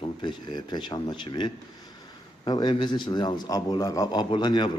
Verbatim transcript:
Peş, e, peşanla çimi. Evimizin içinde yalnız abolar, abolar niye var?